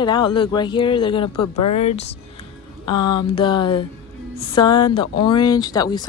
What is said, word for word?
it out. Look right here, they're gonna put birds, um the sun, the orange that we saw